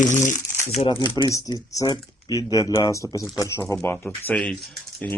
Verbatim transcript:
Зарядний пристрій це піде для сто п'ятдесят першого бату. Цей